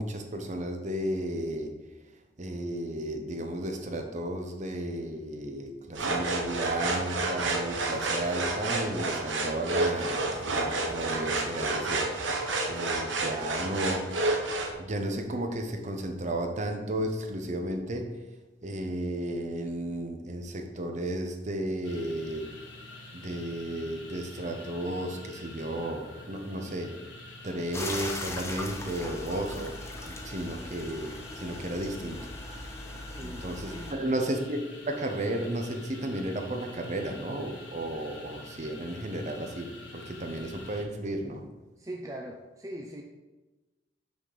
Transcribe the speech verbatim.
Muchas personas de, eh, digamos, de estratos de clase media, clase alta, ya no sé, como que se concentraba tanto exclusivamente en, en sectores de, de, de estratos, qué sé yo, no, no sé, tres solamente o dos, sino que, sino que era distinto. Entonces, no sé si la carrera, no sé si también era por la carrera, ¿no? O, o si era en general así, porque también eso puede influir, ¿no? Sí, claro, sí, sí.